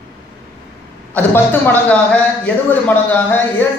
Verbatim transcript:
அது பத்து மடங்காக, எழுபது மடங்காக, ஏழு